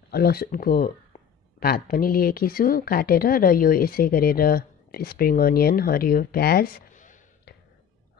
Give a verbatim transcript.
लसुनको पात पनि लिएकी छु काटेर र यो यसै गरेर स्प्रिङ अनियन हरियो प्याज